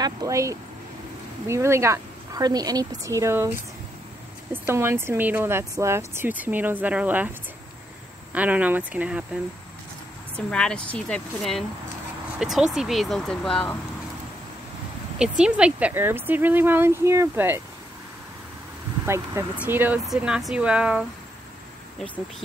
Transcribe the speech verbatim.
Light. We really got hardly any potatoes. Just the one tomato that's left, two tomatoes that are left. I don't know what's gonna happen. Some radish seeds I put in. The Tulsi basil did well. It seems like the herbs did really well in here, but like the potatoes did not do well. There's some